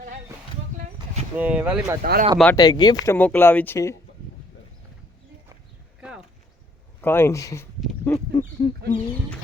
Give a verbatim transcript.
ને વાલીમાં તારા માટે ગિફ્ટ મોકલાવી છે. કઈ નહીં